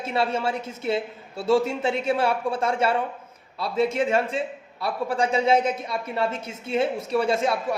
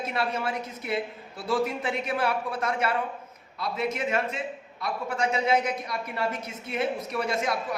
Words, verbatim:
किनारी हमारे किसके हैं, तो दो तीन तरीके मैं आपको बता जा रहा हूँ। आप देखिए ध्यान से, आपको पता चल जाएगा कि आपकी नाभि किसकी है, उसकी वजह से आपको